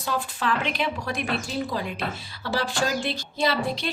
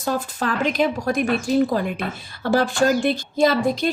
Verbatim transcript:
Soft fabric है, बहुत ही बेहतरीन क्वालिटी। अब आप शर्ट देखिए, आप देखिए